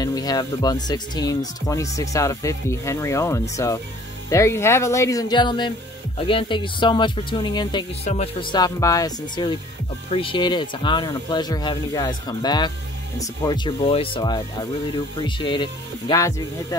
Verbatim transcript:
And we have the Bun sixteens, twenty-six out of fifty, Henry Owens. So there you have it, ladies and gentlemen. Again, thank you so much for tuning in. Thank you so much for stopping by. I sincerely appreciate it. It's an honor and a pleasure having you guys come back and support your boys. So I, I really do appreciate it. And guys, if you can hit that